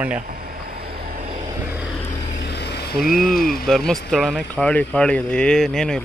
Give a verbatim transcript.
Full ಧರ್ಮಸ್ಥಳನೇ ಖಾಲಿ ಖಾಲಿ ಇದೆ, ಏನೇನು ಇಲ್ಲ.